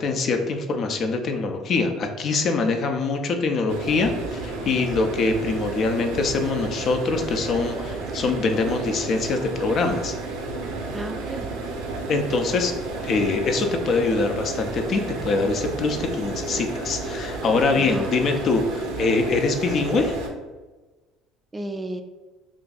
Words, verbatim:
en cierta información de tecnología. Aquí se maneja mucho tecnología y lo que primordialmente hacemos nosotros pues son, son vendemos licencias de programas. Ah, okay. Entonces, eh, eso te puede ayudar bastante a ti, te puede dar ese plus que tú necesitas. Ahora bien, dime tú, ¿eh, ¿eres bilingüe?